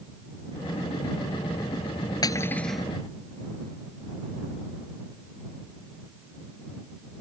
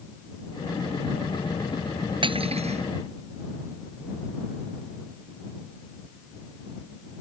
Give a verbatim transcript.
(no speech)